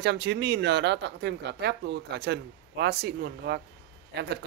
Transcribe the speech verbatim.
trăm chín mươi nghìn là đã tặng thêm cả thép rồi, cả trần, quá xịn luôn các bác. Em thật